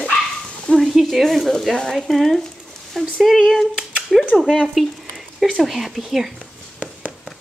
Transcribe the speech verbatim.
What are you doing, little guy, huh? Obsidian, you're so happy. You're so happy. Here.